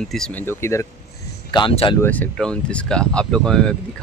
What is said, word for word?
उनतीस में, जो कि इधर काम चालू है सेक्टर उनतीस का। आप लोगों को मैं दिखा